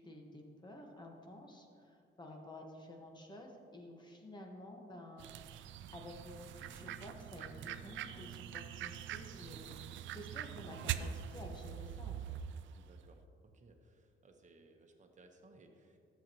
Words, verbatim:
des des peurs intenses par rapport à différentes choses et où finalement, ben, avec le recul, je vois que ça a été aussi des opportunités de tester un peu ma capacité à gérer ça, en fait. D'accord, OK. Ah, c'est vachement intéressant et